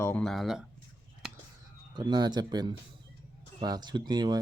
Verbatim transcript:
ลองนานแล้วก็น่าจะเป็นฝากชุดนี้ไว้